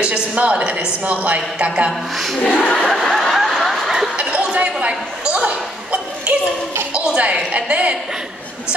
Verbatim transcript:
It's just mud and it smelled like caca. And all day we're like, ugh, what is it? All day. And then